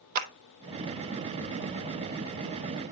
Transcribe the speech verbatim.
(no speech)